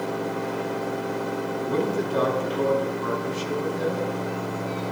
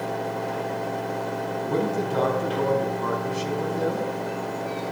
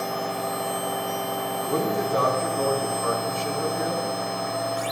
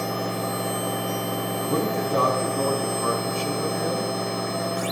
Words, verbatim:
Wouldn't the doctor want a partnership with him?